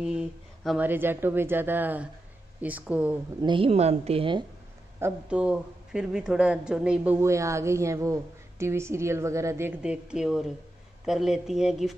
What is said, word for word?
हमारे जाटों में ज़्यादा इसको नहीं मानते हैं। अब तो फिर भी थोड़ा जो नई बहुएं आ गई हैं वो टीवी सीरियल वगैरह देख देख के और कर लेती हैं गिफ्ट।